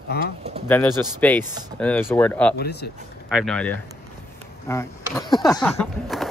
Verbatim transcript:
Uh-huh. Then there's a space, and then there's the word up. What is it? I have no idea. All right.